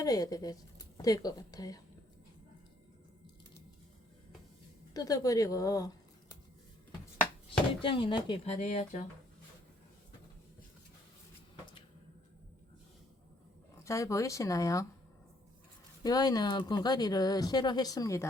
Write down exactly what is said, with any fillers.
썰어야 될 것 같아요. 뜯어버리고 실장이 나길 바라야죠. 잘 보이시나요? 이 아이는 분갈이를 새로 했습니다.